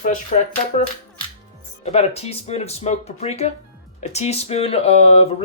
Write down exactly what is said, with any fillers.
fresh cracked pepper, about a teaspoon of smoked paprika, a teaspoon of